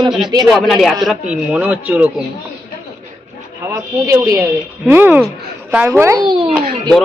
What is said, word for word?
কিচ্ছু হবে না রে, এতটা মনে হচ্ছে ওরকম হাওয়া ফুঁদে উড়ে যাবে। হুম তারপরে